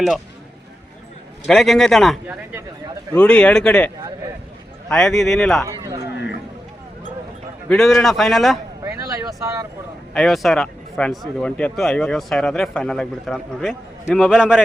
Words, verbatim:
ಗಳಕ್ಕೆ ಹೆಂಗೈತೆ ಅಣ್ಣ? ರೂಢಿ ಎರಡು ಕಡೆ ಆಯೋದಿಗೆ ಏನಿಲ್ಲ ಬಿಡೋದ್ರಿ ಅಣ್ಣ. ಫೈನಲ್ ಐವತ್ತು ಸಾವಿರ ಫ್ರೆಂಡ್ಸ್. ಇದು ಒಂಟಿ ಹತ್ತು ಐವತ್ತು ಸಾವಿರ ಆದರೆ ಫೈನಲ್ ಆಗಿ ಬಿಡ್ತಾರೆ ಅಂತ ನೋಡ್ರಿ. ನಿಮ್ಮ ಮೊಬೈಲ್ ನಂಬರ್